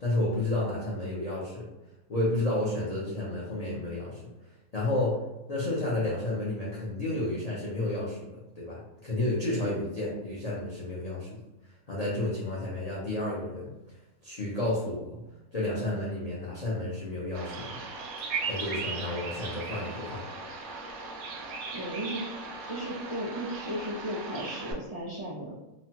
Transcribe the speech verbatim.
但是我不知道哪扇门有钥匙，我也不知道我选择的这扇门后面有没有钥匙。然后那剩下的两扇门里面肯定有一扇是没有钥匙的，对吧？肯定有至少有一件有一扇门是没有钥匙的。然后在这种情况下面，让第二个人去告诉我这两扇门里面哪扇门是没有钥匙的，那就成了我的选择换一个。我的意思就是，这个一直是最开始的三扇门。